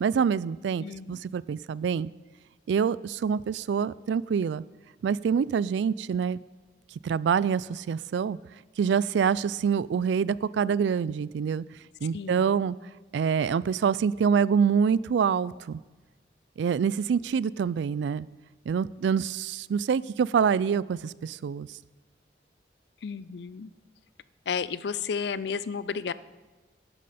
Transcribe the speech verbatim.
Mas ao mesmo tempo, se Hum. você for pensar bem, eu sou uma pessoa tranquila, mas tem muita gente, né, que trabalha em associação, que já se acha, assim, o o rei da cocada grande, entendeu. Sim. Então, eh, é um pessoal, assim, que tem um ego muito alto, eh, nesse sentido também, né. Eu não eu não s não sei o que que eu falaria com essas pessoas. Uhum. É, e você é mesmo obrigada